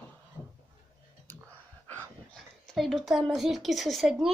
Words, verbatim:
Tady do té mezírky se sedni.